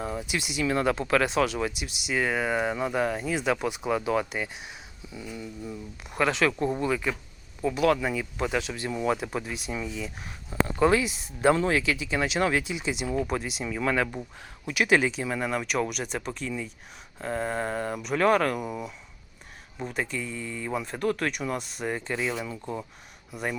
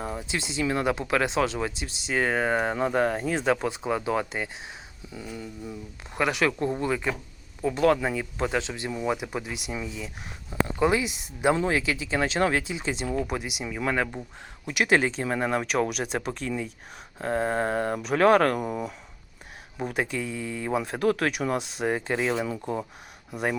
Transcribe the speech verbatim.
Ці всі сім'ї треба попересаджувати, ці всі треба гнізда поскладати. Хорошо, в кого вулики обладнані, щоб зимувати по дві сім'ї. Колись, давно, як я тільки починав, я тільки зимував по дві сім'ї. У мене був учитель, який мене навчав, вже це покійний е, бджоляр. Був такий Іван Федотович у нас, Кириленко, займався.